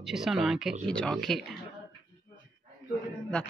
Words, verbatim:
Ci sono anche i giochi da